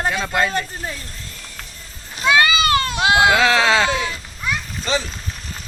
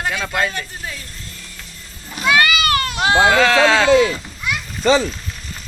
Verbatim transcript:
त्यांना पाहिले चल